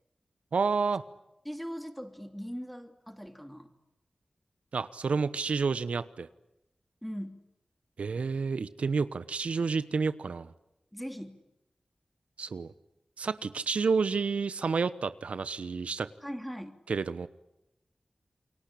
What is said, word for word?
あ吉祥寺とぎ銀座あたりかな。あ。あ、それも吉祥寺にあって。うん。ええ、行ってみようかな。吉祥寺行ってみようかな。ぜひ。そう。さっき吉祥寺さまよったって話したはいはい。けれども、